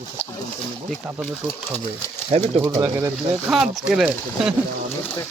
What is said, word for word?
এই কাঁটাটা টুক খাবে হেভি টুক লাগে রে খাঁচ করে